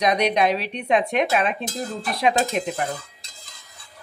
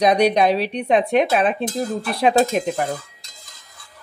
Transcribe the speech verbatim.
যাদের ডায়াবেটিস আছে তারা কিন্তু রুটির সাথেও খেতে পারো।